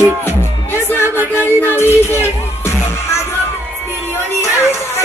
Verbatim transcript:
Essa é a Macarena Wicker.